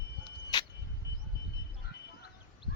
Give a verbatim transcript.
(no speech)